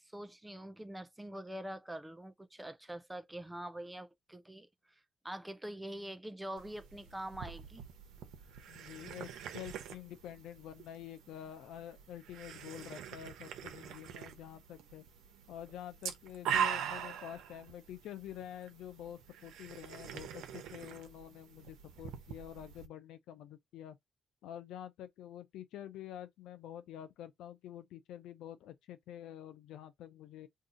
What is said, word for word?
सोच रही हूँ कि नर्सिंग वगैरह कर लूँ कुछ अच्छा सा, कि हाँ भैया, क्योंकि आगे तो यही है कि जॉब ही अपनी काम आएगी। जी, एक सेल्फ इंडिपेंडेंट बनना ही एक अल्टीमेट गोल रहता है सबके ज़िंदगी में, जहाँ तक है। और जहाँ तक अ, जो मेरे पास टाइम में टीचर्स भी रहे हैं जो बहुत सपोर्टिव रहे हैं, बहुत अच्छे से उन्होंने मुझे सपोर्ट किया और आगे बढ़ने का मदद किया। और जहाँ तक वो टीचर भी आज मैं बहुत याद करता हूँ कि वो टीचर भी बहुत अच्छे थे, और जहाँ तक मुझे